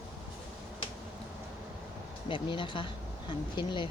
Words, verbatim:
แบบนี้นะคะหั่นชิ้นเลย